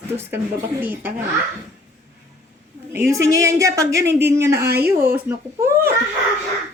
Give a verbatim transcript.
Tapos kang babaknita ka. Ayusin nyo yan dyan. Pag yan hindi nyo naayos. Naku po.